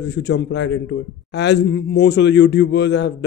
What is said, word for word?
we should jump right into it. As most of the YouTubers have